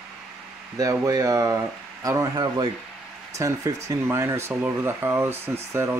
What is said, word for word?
That way uh, I don't have like ten fifteen miners all over the house. Instead I'll